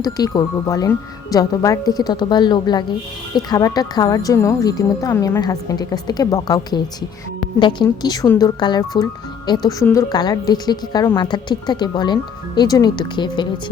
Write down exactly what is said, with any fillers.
তো কী করবো বলেন, যতবার দেখি ততবার লোভ লাগে। এই খাবারটা খাওয়ার জন্য রীতিমতো আমি আমার হাজব্যান্ডের কাছ থেকে বকাও খেয়েছি। দেখেন কি সুন্দর কালারফুল, এত সুন্দর কালার দেখলে কি কারো মাথা ঠিক থাকে বলেন, এই জন্যই তো খেয়ে ফেলেছি।